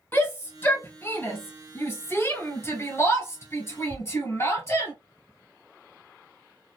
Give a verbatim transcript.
Mister Penis, you seem to be lost between two mountains.